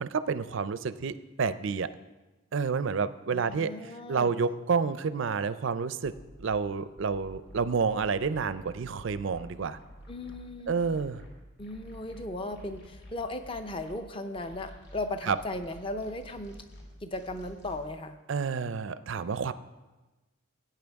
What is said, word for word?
มันก็เป็นความรู้สึกที่แปลกดีอะ เออ มันเหมือนแบบเวลาที่เรายกกล้องขึ้นมา แล้วความรู้สึกเรา เรา เรามองอะไรได้นานกว่าที่เคยมองดีกว่า อืม เออ อืม โอ้โฮ ถือว่าเป็น แล้วไอ้การถ่ายรูปครั้งนั้นน่ะ เราประทคัรบับ ใจไหม? แล้วเราได้ทำ กิจกรรมนั้นต่อไหมคะ? เอ่อ ถามว่าความ